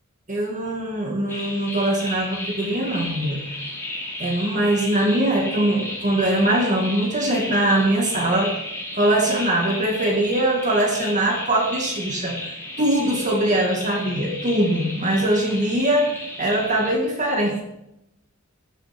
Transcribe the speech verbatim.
Eu não, não, não colecionava figurinha, não, viu? É, mas na minha época, quando eu era mais nova, muita gente na minha sala colecionava. Eu preferia colecionar foto de Xuxa. Tudo sobre ela eu sabia, tudo. Mas hoje em dia ela está bem diferente.